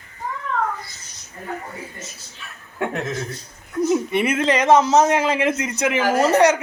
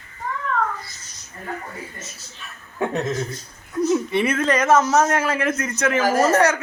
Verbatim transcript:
ഇനി ഇതിൽ ഏതാ അമ്മ ഞങ്ങൾ എങ്ങനെ തിരിച്ചറിയും? മൂന്ന് പേർക്ക്